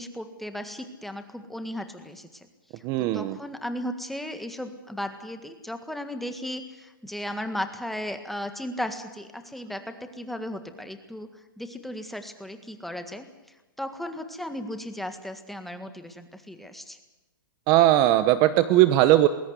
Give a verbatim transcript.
পড়তে বা শিখতে আমার খুব অনীহা চলে এসেছে। তো হুম। তখন আমি হচ্ছে এইসব বাদ দিয়ে দিই। যখন আমি দেখি যে আমার মাথায় আ চিন্তা আসছে যে আচ্ছা এই ব্যাপারটা কিভাবে হতে পারে? একটু দেখি তো রিসার্চ করে কি করা যায়। তখন হচ্ছে আমি বুঝি যে আস্তে, আস্তে আমার মোটিভেশনটা ফিরে আসছে। আ ব্যাপারটা খুবই ভালো বল